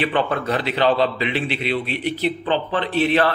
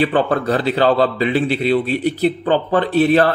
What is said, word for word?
ये प्रॉपर घर दिख रहा होगा, बिल्डिंग दिख रही होगी, एक एक प्रॉपर एरिया